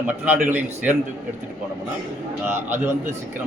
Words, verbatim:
மற்ற நாடுகளையும் சேர்ந்து எடுத்துகிட்டு போனோம்னா அது வந்து சீக்கிரம்